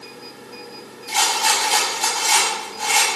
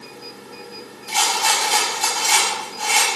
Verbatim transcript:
(no speech)